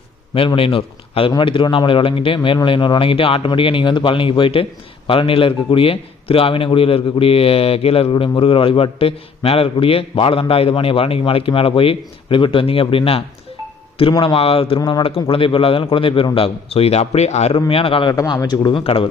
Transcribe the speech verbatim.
மேல்மலையனூர். அதுக்கு முன்னாடி திருவண்ணாமலை வழங்கிட்டு மேல்மலையனூர் வழங்கிட்டு ஆட்டோமேட்டிக்காக நீங்கள் வந்து பழனிக்கு போயிட்டு பழனியில் இருக்கக்கூடிய திரு ஆவினங்குடியில் இருக்கக்கூடிய கீழே இருக்கக்கூடிய முருகரை வழிபாட்டு மேலே இருக்கக்கூடிய பாலதண்டாயுதபாணியை பழனிக்கு மலைக்கு மேலே போய் வழிபட்டு வந்தீங்க அப்படின்னா திருமணம் ஆகாத திருமணம் நடக்கும், குழந்தை பேர் இல்லாதாலும் குழந்தை பேர் உண்டாகும். ஸோ இது அப்படியே அருமையான காலகட்டமாக அமைச்சு கொடுக்கும் கடவுள்.